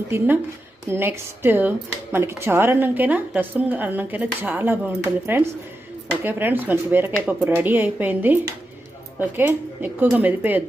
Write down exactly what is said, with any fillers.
తిన్నా. నెక్స్ట్ మనకి చారు అన్నంకైనా రసం అన్నంకైనా చాలా బాగుంటుంది ఫ్రెండ్స్. ఓకే ఫ్రెండ్స్, మనకి బీరకాయ పప్పు రెడీ అయిపోయింది. ఓకే, ఎక్కువగా మెదిపోయొద్దు.